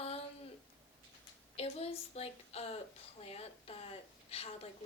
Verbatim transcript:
Um, it was like a plant that had like